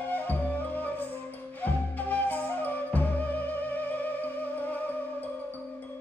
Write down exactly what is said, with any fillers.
(no speech)